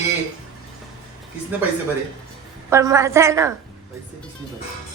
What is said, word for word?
किसने पैसे भरे? पर माझा है ना पैसे किसने भरे?